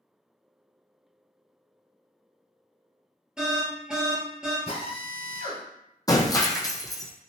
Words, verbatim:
(no speech)